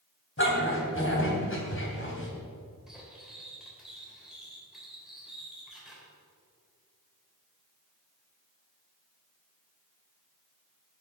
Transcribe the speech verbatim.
(no speech)